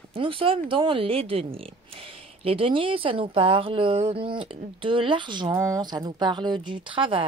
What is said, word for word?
Nous sommes dans les deniers. Les deniers, ça nous parle de l'argent, ça nous parle du travail.